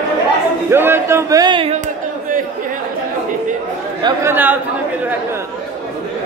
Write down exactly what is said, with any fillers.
Jogando tão bem, jogando tão bem. É o canal, se não vira o recanto.